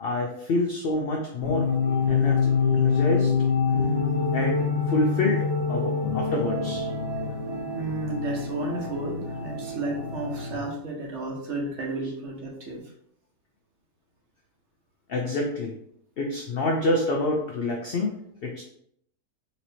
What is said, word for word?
I feel so much more energ- energized and fulfilled uh, afterwards. Mm, that's wonderful. It's like a form of self care that also incredibly productive. Exactly. It's not just about relaxing, it's